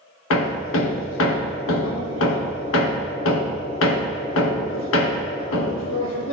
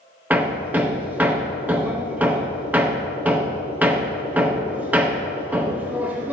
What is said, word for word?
And uh, so